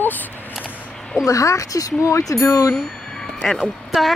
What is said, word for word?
om de haartjes mooi te doen en om taart